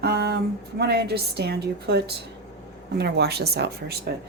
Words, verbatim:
Um, from what I understand, you put, I'm going to wash this out first, but